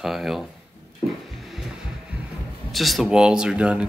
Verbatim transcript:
tile. Just the walls are done